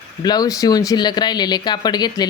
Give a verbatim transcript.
blouse शिवून शिल्लक राहिलेले कापड घेतलेले